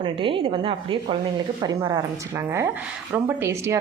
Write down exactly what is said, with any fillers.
பண்ணிவிட்டு இதை வந்து அப்படியே குழந்தைங்களுக்கு பரிமாற ஆரம்பிச்சிடலாங்க. ரொம்ப டேஸ்டியாக